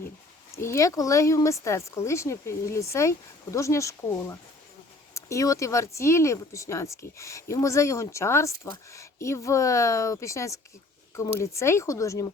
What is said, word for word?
І є колегіум мистецтв, колишній ліцей, художня школа. І от і в Артілі, в Опішнянській, і в музеї гончарства, і в Опішнянському ліцеї художньому